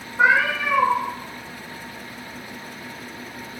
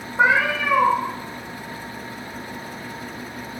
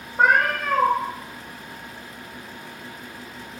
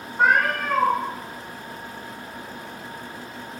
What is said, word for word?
(no speech)